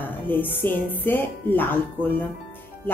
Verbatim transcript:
le essenze, l'alcol.